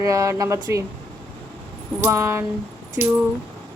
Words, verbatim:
Uh, number three. One, two,